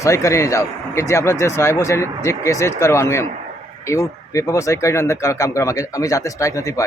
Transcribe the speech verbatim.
સહી કરીને જાઓ કે જે આપણા જે સાહેબો છે જે કેસે જ કરવાનું એમ એવું પેપર પર સહી કરીને અંદર કામ કરવા માંગે. અમે જાતે સ્ટ્રાઇક નથી પાડી.